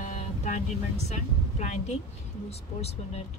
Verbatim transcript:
plant and sons planting sports भन्नु